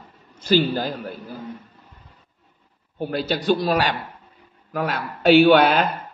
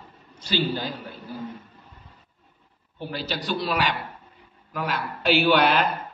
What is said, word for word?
xinh đấy hôm nay hôm nay chắc Dũng nó làm nó làm ấy quá